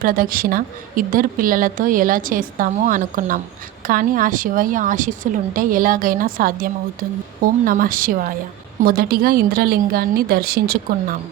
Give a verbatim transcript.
ప్రదక్షిణ ఇద్దరు పిల్లలతో ఎలా చేస్తామో అనుకున్నాం. కానీ ఆ శివయ్య ఆశీస్సులుంటే ఎలాగైనా సాధ్యమవుతుంది. ఓం నమః శివాయ. మొదటిగా ఇంద్రలింగాన్ని దర్శించుకున్నాం.